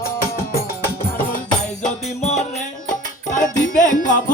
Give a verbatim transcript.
মানুষ যায় যদি মরে আর দিবে খবর